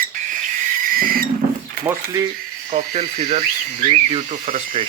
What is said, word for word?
Mostly cocktail seizures breed due to frustration.